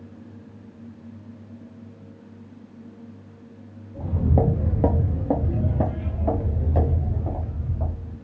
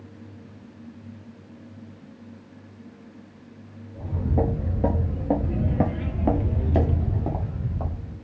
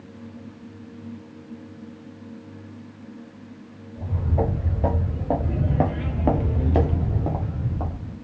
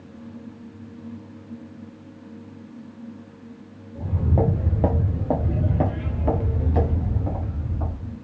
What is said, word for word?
(no speech)